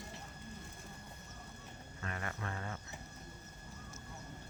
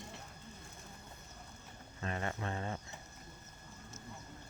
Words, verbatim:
มาแล้วมาแล้ว